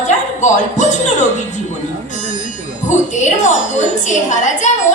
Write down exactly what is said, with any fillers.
গল্প ছিল রবির জীবনে। ভূতের মতন চেহারা যেমন